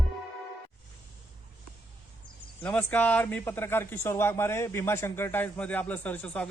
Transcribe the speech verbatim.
नमस्कार, मी पत्रकार किशोर वाघमारे, भीमाशंकर टाइम्स मध्ये आपलं सहर्ष स्वागत.